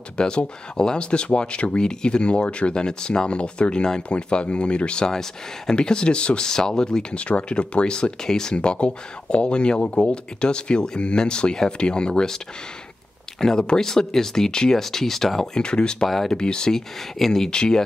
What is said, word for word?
bezel allows this watch to read even larger than its nominal thirty-nine point five millimeter size, and because it is so solidly constructed of bracelet, case, and buckle, all in yellow gold, it does feel immensely hefty on the wrist. Now, the bracelet is the G S T style introduced by I W C in the G S